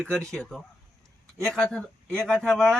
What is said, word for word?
કરશે તો એક હાથ એક હાથા વાળા